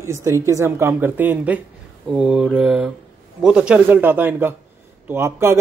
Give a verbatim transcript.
इस तरीके से हम काम करते हैं इन पे और बहुत अच्छा रिजल्ट आता है इनका। तो आपका अगर